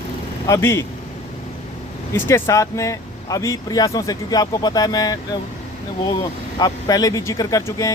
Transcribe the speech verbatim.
अभी इसके साथ में अभी प्रयासों से, क्योंकि आपको पता है मैं वो आप पहले भी जिक्र कर चुके हैं